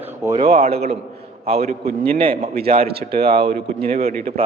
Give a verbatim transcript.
ഓരോ ആളുകളും ആ ഒരു കുഞ്ഞിനെ വിചാരിച്ചിട്ട് ആ ഒരു കുഞ്ഞിനെ വേണ്ടിയിട്ട്